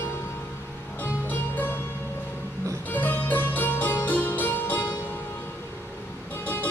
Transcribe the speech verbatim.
(no speech)